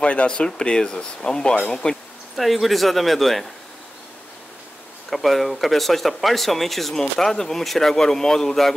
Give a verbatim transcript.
vai dar surpresas. Vamos embora, vamos continuar. Tá aí, gurizada medonha. O cabeçote está parcialmente desmontado. Vamos tirar agora o módulo da água